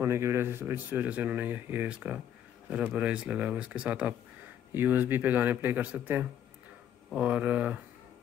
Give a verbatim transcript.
होने की वजह से इस वजह से उन्होंने ये इसका रबराइज लगा हुआ है। इसके साथ आप यूएसबी पे गाने प्ले कर सकते हैं और